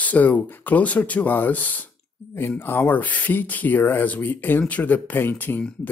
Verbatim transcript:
So closer to us, in our feet here, as we enter the painting,